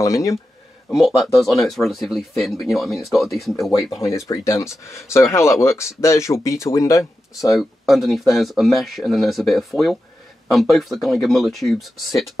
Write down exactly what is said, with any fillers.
aluminium. And what that does, I know it's relatively thin, but you know what I mean, it's got a decent bit of weight behind it, it's pretty dense. So how that works, there's your beta window. So underneath there's a mesh and then there's a bit of foil. And both the Geiger Muller tubes sit